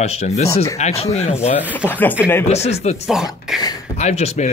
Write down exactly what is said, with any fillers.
Question. This Fuck. is actually, you know what? Fuck, that's the name. This is the. Fuck. I've just made it.